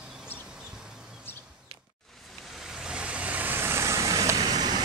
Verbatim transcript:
(no speech)